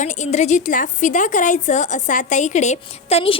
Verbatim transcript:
पण इंद्रजितला फिदा करायचं असं आता इकडे तनिषा